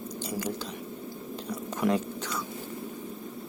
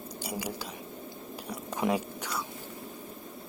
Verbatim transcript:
연결단 커넥트